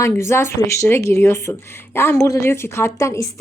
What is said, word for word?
güzel süreçlere giriyorsun. Yani burada diyor ki kalpten iste